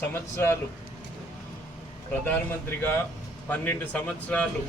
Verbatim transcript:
సంవత్సరాలు ప్రధానమంత్రిగా పన్నెండు సంవత్సరాలు